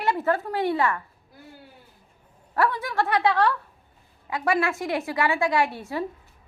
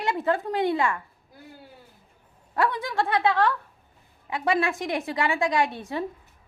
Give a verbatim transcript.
কেলে ভিতৰত সোমাই নিলা অ শুনচোন কথা এটা কওঁ একবাৰ নাচি দেইছো গান এটা গাই দিছোন